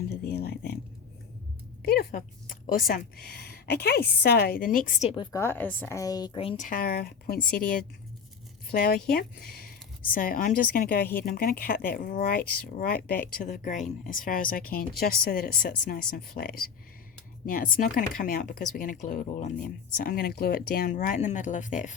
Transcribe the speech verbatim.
under there like that. Beautiful. Awesome. Okay, so the next step we've got is a green Tara poinsettia flower here. So I'm just going to go ahead and I'm going to cut that right right back to the green as far as I can, just so that it sits nice and flat. Now it's not going to come out because we're going to glue it all on them. So I'm going to glue it down right in the middle of that